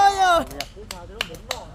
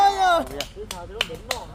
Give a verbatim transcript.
야.